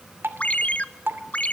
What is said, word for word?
(no speech)